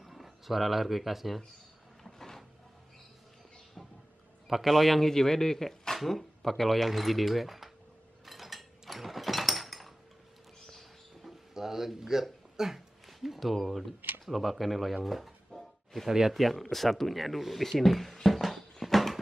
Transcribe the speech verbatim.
suara lahar gekasnya. Pakai loyang hiji we deui kek. Hmm? Pakai loyang hiji dewe. Laget. Tuh, loba kene loyangnya. Kita lihat yang satunya dulu di sini.